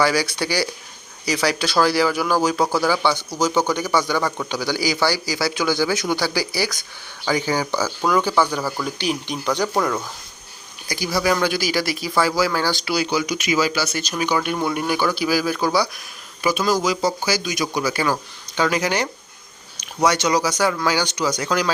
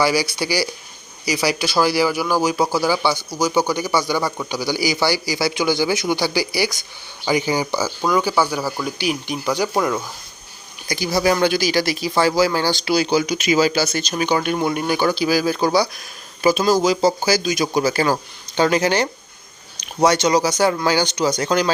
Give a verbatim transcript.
Five x থেকে এই ফাইভটা সরাই দেওয়ার জন্য উভয় পক্ষ দ্বারা পাঁচ উভয় পক্ষ থেকে পাঁচ দ্বারা ভাগ করতে হবে। তাহলে এ ফাইভ এ ফাইভ চলে যাবে, শুধু থাকবে এক্স, আর এখানে পনেরোকে পাঁচ দ্বারা ভাগ করলে তিন, তিন পাঁচে পনেরো। একইভাবে আমরা যদি এটা দেখি five Y minus two equal to three Y plus eight সমীকরণটির মূল নির্ণয় করো। কীভাবে বের করবা? প্রথমে উভয় পক্ষে দুই যোগ করবে। কেন? কারণ এখানে ওয়াই চলক আছে আর মাইনাস টু আছে। এখন এই